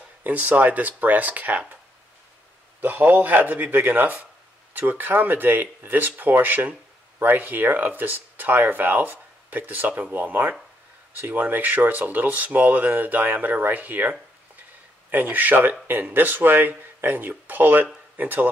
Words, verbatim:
inside this brass cap. The hole had to be big enough to accommodate this portion right here of this tire valve. Picked this up in Walmart. So you want to make sure it's a little smaller than the diameter right here. And you shove it in this way and you pull it until